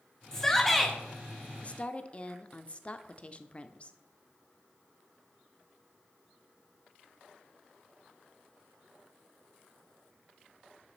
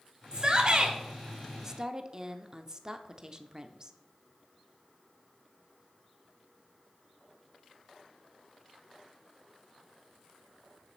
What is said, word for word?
Stop it! Started in on stop quotation printers.